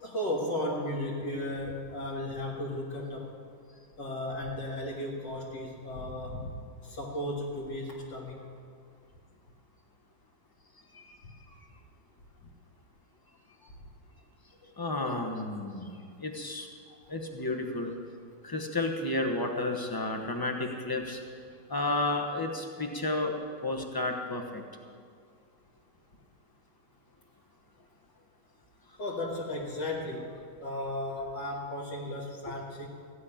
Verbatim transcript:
Oh, font music. Uh, I will have to look at up. Uh, and the alleged cost is uh, supposed to be systemic. Um, it's it's beautiful, crystal clear waters, uh, dramatic cliffs. Uh, it's picture postcard perfect. Oh, that's exactly. Uh, I'm causing less fancy.